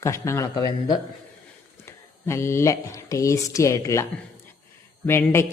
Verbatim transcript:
കഷ്ണങ്ങളൊക്കെ വെന്ത് നല്ല ടേസ്റ്റി ആയിട്ടുള്ള വെണ്ടയ്ക്ക